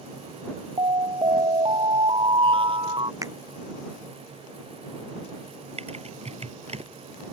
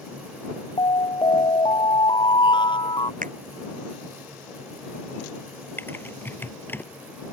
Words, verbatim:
(no speech)